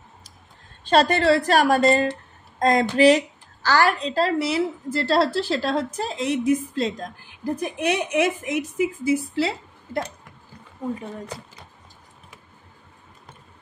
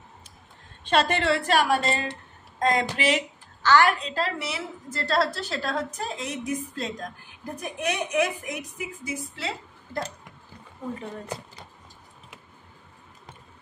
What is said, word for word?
সাথে রয়েছে আমাদের ব্রেক। আর এটার মেন যেটা হচ্ছে সেটা হচ্ছে এই ডিসপ্লেটা, এটা হচ্ছে A S eight six display, এটা উল্টো রয়েছে।